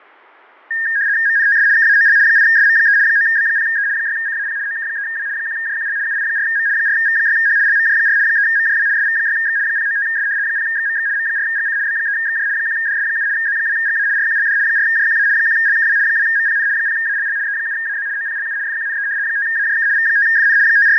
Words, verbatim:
(no speech)